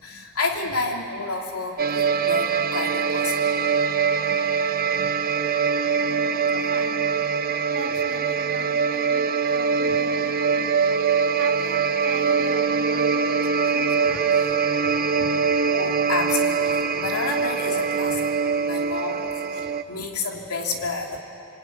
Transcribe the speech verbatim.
I think I am more of a quick bed kind of person. I'm also fine with watch something grounding like maybe drama or documentary. Have you ever tried uh, banana bread with some fruit snacks? Oh, absolutely. Banana bread is a classic. My mom makes the best bread.